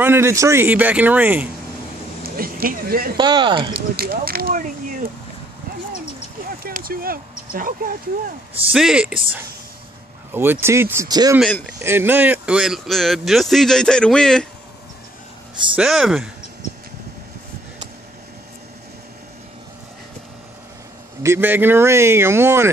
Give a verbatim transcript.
Under the tree, he back in the ring. Five. I'm warning you. I'll count you out. I'll count you out. Six. With T Tim and, and none, with uh, just T J take the win. Seven. Get back in the ring. I'm warning.